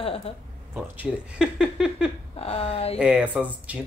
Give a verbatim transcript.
Pronto, tirei. Ai. É, essas tintas